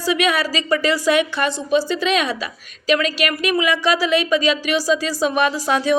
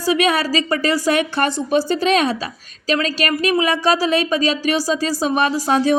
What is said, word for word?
સભ્ય હાર્દિક પટેલ સાહેબ ખાસ ઉપસ્થિત રહ્યા હતા। તેમણે કેમ્પની મુલાકાત લઈ પદયાત્રીઓ સાથે સંવાદ સાધ્યો।